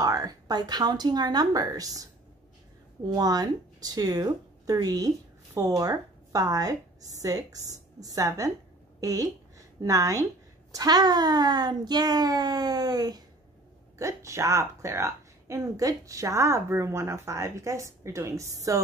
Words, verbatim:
are by counting our numbers. One, two, three, four, five, six, seven, eight, nine, ten. Yay! Good job, Clara. And good job, room one oh five. You guys are doing so